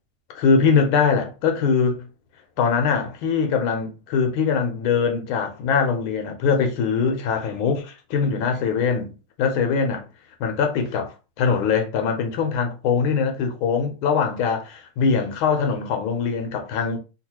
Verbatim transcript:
คือพี่นึกได้แหละก็คือตอนนั้นอ่ะพี่กำลังคือพี่กำลังเดินจากหน้าโรงเรียนอ่ะเพื่อไปซื้อชาไข่มุกที่มันอยู่หน้าเซเว่นแล้วเซเว่นอ่ะมันก็ติดกับถนนเลยแต่มันเป็นช่วงทางโค้งนี่เลยนะคือโค้งระหว่างจะเบี่ยงเข้าถนนของโรงเรียนกับทาง